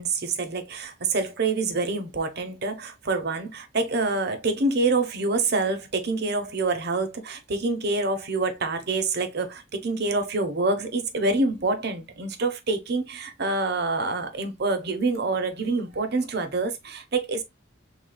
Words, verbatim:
you said like self crave is very important uh, for one, like uh, taking care of yourself, taking care of your health, taking care of your targets, like uh, taking care of your works, it's very important. Instead of taking uh, imp- uh, giving or giving importance to others, like it's